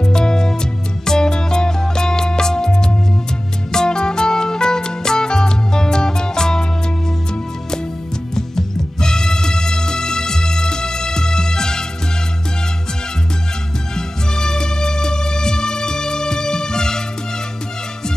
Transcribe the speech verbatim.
(no speech)